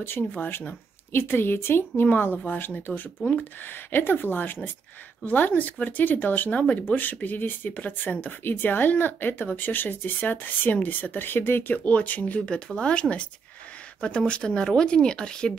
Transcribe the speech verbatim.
Очень важно. И третий, немаловажный тоже пункт, это влажность. Влажность в квартире должна быть больше пятидесяти процентов. Идеально это вообще шестьдесят-семьдесят процентов. Орхидейки очень любят влажность, потому что на родине орхидеи